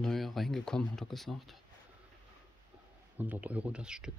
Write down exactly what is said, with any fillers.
Neu reingekommen, hat er gesagt. hundert Euro das Stück.